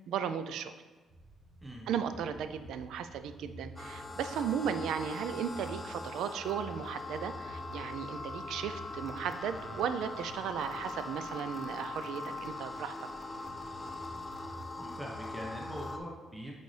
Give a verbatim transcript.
برّه مود الشغل. إمم. أنا مقدّرة ده جدًا وحاسة بيك جدًا، بس عمومًا يعني هل أنت ليك فترات شغل محددة؟ يعني أنت ليك shift محدد والّا بتشتغل على حسب مثلًا حريتك أنت وبراحتك؟ فاهمِك، يعني الموضوع بيبقى